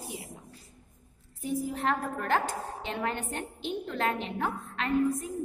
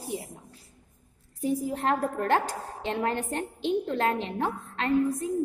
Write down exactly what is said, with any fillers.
here now. Since you have the product n minus n into ln n now, I am using